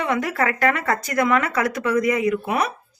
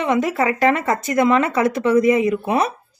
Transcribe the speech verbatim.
வந்து கரெக்டான கச்சிதமான கழுத்து பகுதியாக இருக்கும்.